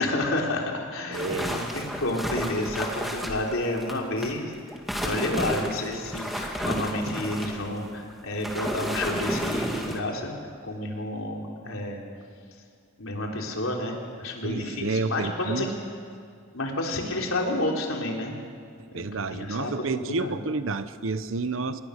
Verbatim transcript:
Come beleza, la derma bem, levar-se normalmente não é em casa com mesmo é, mesma pessoa, né? Acho bem Pois é, difícil, eu mas pode ser, perdi. mas pode ser que eles tragam outros também, né? Verdade. Tem essa Nossa, eu outra perdi a oportunidade. Fiquei assim, nossa.